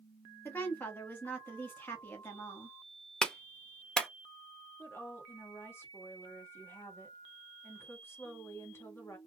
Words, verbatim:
The grandfather was not the least happy of them all. Put all in a rice boiler if you have it, and cook slowly until the rice